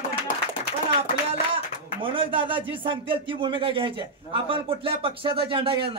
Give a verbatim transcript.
पण आपल्याला मनोज दादा जी सांगतील ती भूमिका घ्यायची आहे. आपण कुठल्या पक्षाचा झेंडा घ्यायचा